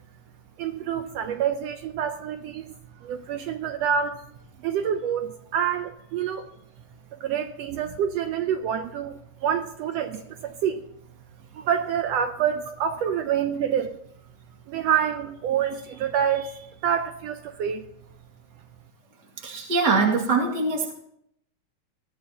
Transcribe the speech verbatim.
Improved sanitization facilities, nutrition programs, digital boards, and you know, great teachers who genuinely want to want students to succeed. But their efforts often remain hidden behind old stereotypes that refuse to fade. Yeah, and the funny thing is,